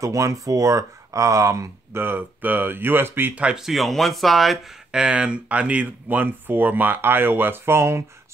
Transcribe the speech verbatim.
the one for um, the, the U S B Type C on one side, and I need one for my iOS phone.